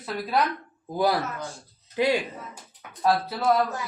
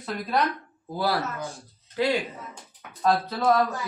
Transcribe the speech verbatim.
समीकरण वन। ठीक, अब चलो अब